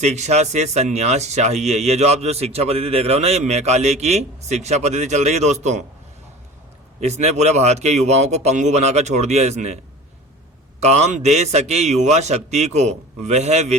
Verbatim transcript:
शिक्षा से संन्यास चाहिए। ये जो आप जो शिक्षा पद्धति देख रहे हो ना, ये मैकाले की शिक्षा पद्धति चल रही है दोस्तों। इसने पूरे भारत के युवाओं को पंगु बनाकर छोड़ दिया। इसने काम दे सके युवा शक्ति को, वह